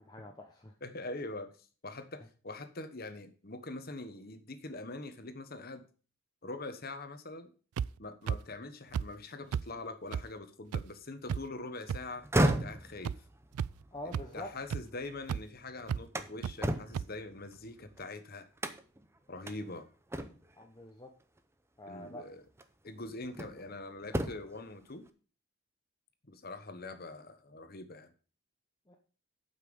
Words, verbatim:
في حاجة هتحصل. ايوه. وحتى وحتى يعني ممكن مثلا يديك الامان، يخليك مثلا قاعد ربع ساعه مثلا، ما, ما بتعملش حاجه، ما فيش حاجه بتطلع لك ولا حاجه بتخضك، بس انت طول الربع ساعه انت قاعد خايف. اه انت بالظبط. حاسس دايما ان في حاجه هتنط في وشك، حاسس دايما المزيكا بتاعتها رهيبه. آه بالظبط. آه لا ال- الجزئين كم يعني، انا لعبت واحد و اتنين، بصراحه اللعبه رهيبه يعني.